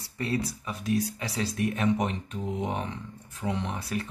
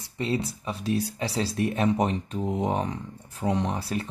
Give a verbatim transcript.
speeds of this S S D M dot two um, from uh, Silicon